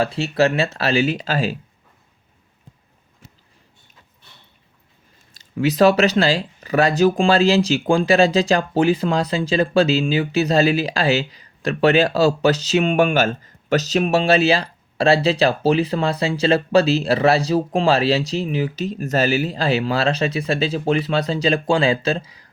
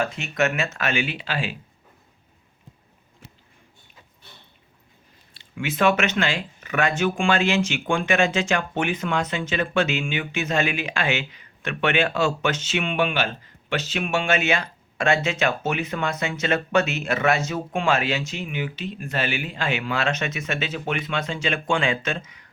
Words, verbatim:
ही करण्यात आलेली आहे. विसावा प्रश्न आहे, राजीव कुमार यांची कोणत्या राज्याच्या पोलीस महासंचालकपदी नियुक्ती झालेली आहे? तर पर्याय अ पश्चिम बंगाल. पश्चिम बंगाल या राज्याच्या पोलीस महासंचालकपदी राजीव कुमार यांची नियुक्ती झालेली आहे. महाराष्ट्राचे सध्याचे पोलीस महासंचालक कोण आहेत? तर